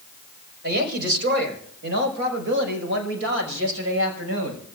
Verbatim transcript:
A Yankee destroyer. In all probability, the one we dodged yesterday afternoon.